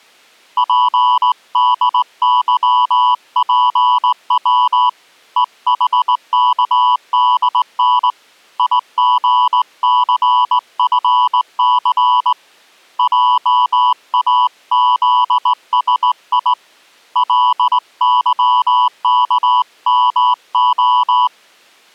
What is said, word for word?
(no speech)